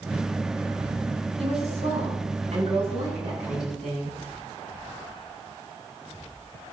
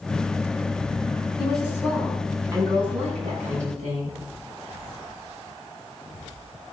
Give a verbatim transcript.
He was small, and girls liked that kind of thing.